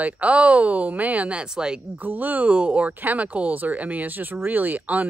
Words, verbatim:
like, oh man, that's like glue or chemicals, or I mean, it's just really un